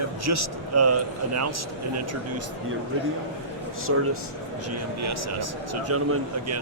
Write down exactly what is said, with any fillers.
I've just uh, announced and introduced the Iridium Certus G M D S S. So gentlemen, again,